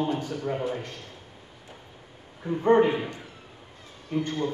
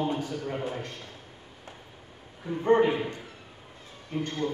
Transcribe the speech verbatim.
moments of revelation, converting it into a